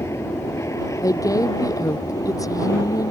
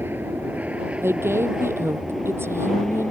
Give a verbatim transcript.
I gave the oak its human